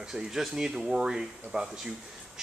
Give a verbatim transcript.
So you just need to worry about this. You